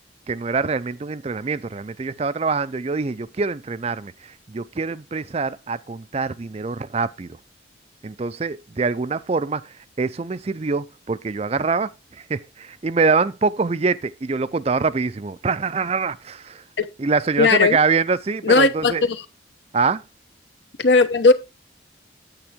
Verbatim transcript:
que no era realmente un entrenamiento, realmente yo estaba trabajando, yo dije, yo quiero entrenarme, yo quiero empezar a contar dinero rápido. Entonces, de alguna forma, eso me sirvió porque yo agarraba y me daban pocos billetes y yo lo contaba rapidísimo. Ra, ra, ra, ra. Y la señora claro. se me quedaba viendo así, pero no, entonces... Cuando, ¿ah? Claro, cuando